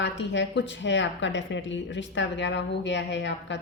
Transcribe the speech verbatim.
आती है, कुछ है आपका डेफिनेटली रिश्ता वगैरह हो गया है आपका,